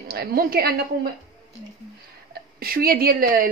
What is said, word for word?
ممكن انكم شويه ديال